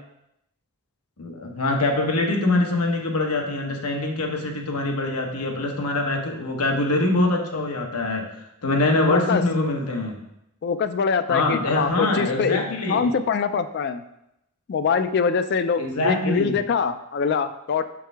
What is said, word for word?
हाँ कैपेबिलिटी तुम्हारी समझने की बढ़ जाती है, अंडरस्टैंडिंग कैपेसिटी तुम्हारी बढ़ जाती है, प्लस तुम्हारा वोकैबुलरी बहुत अच्छा हो जाता है, तुम्हें नए नए वर्ड सीखने को मिलते हैं। फोकस बढ़ जाता है कि हाँ कुछ चीज पे ध्यान से पढ़ना पड़ता है। मोबाइल की वजह से लोग एक रील देखा, अगला डॉट